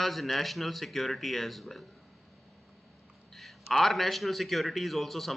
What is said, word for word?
as national security as well. Our national security is also something